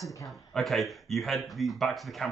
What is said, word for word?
to the camp. Okay, you head the, back to the camp